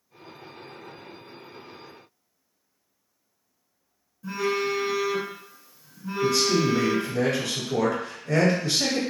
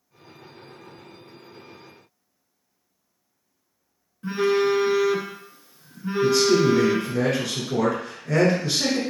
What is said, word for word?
It stimulated financial support, and the second